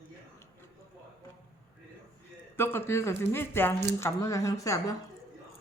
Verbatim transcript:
ปกติก็จะมีแตงกินกับมันจะทั้งแซ่บเนาะ